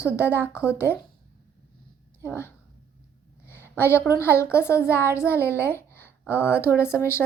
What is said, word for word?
सुद्धा दाखवते. तेव्हा माझ्याकडून हलकंसं जाड झालेलं आहे, थोडंसं मिश्रण